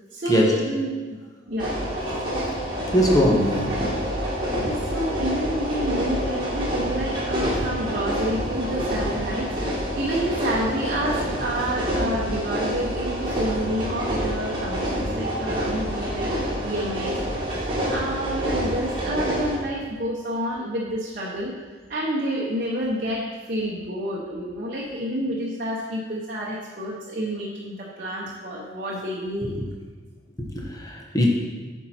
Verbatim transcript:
So Yes. in yeah, Yes, go on. so even we know like like uh, from grocery to the salary, right? Even the salary as are uh, divided into so many of the components like around E M Is. Um, like this, uh, their life goes on with the struggle, and they never get feel bored. You know, like even middle class peoples are experts in making the plans for what they need.